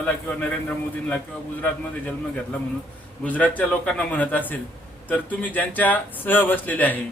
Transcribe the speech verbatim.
किंवा नरेंद्र मोदींना किंवा गुजरातमध्ये जन्म घेतला म्हणून गुजरातच्या लोकांना म्हणत असेल तर तुम्ही ज्यांच्या सह बसलेले आहे